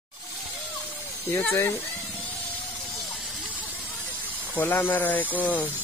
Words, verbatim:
यो चाहिँ खोलामा रहेको